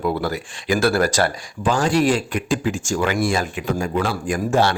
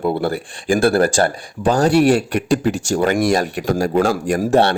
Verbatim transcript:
പോകുന്നത്. എന്തെന്ന് വെച്ചാൽ ഭാര്യയെ കെട്ടിപ്പിടിച്ച് ഉറങ്ങിയാൽ കിട്ടുന്ന ഗുണം എന്താണ്